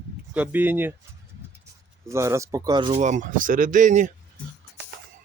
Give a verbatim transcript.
в кабіні. Зараз покажу вам всередині.